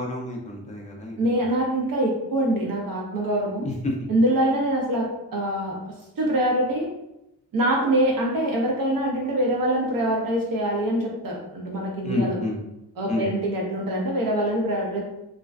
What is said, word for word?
గౌరవం మీకుంటది గదా! నే ఇంకా. నాకింకా ఎక్కువండి నాకు ఆత్మగౌరవం. ఎందులో అయినా నేనసల ఆహ్, ఫస్ట్ ప్రయారిటీ నాకు నే అంటే ఎవరికైనా ఏంటంటే వేరే వాళ్ళని ప్రయారిటైజ్ చేయాలి అని చెప్తారు. అంటే మనకి హ్మ్. ఇండియాలో హ్మ్. ఆహ్, హ్మ్. పేరెంటింగ్ ఎట్లుంటదంటే వేరే వాళ్ళని ప్రయారిటైజ్